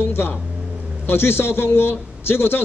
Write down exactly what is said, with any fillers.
工法，好去烧蜂窝，结果造